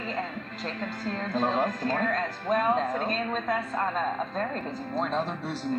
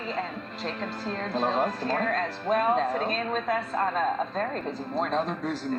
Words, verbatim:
And Jacob's here, Hello, Jill's here as well, Hello. sitting in with us on a, a very busy morning. Another busy morning.